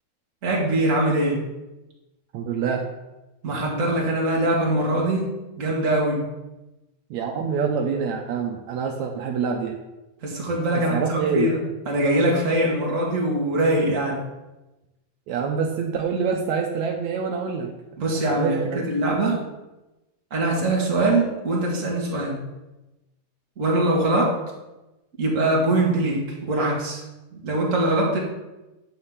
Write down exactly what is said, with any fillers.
يا كبير عامل ايه؟ الحمد لله. محضر لك انا بقى لعبه المره دي جامده قوي. يا عم يلا بينا يا عم، انا اصلا بحب اللعب دي. بس خد بالك بس انا عرفني هكسبك ايه هي. فيها، انا جاي لك فايق المره دي ورايق يعني. يا عم بس انت قول لي، بس عايز تلعبني ايه وانا اقول لك. بص يا عم، هي فكره اللعبه، انا هسالك سؤال وانت تسالني سؤال، وانا لو غلطت يبقى بوينت ليك والعكس. لو انت اللي غلطت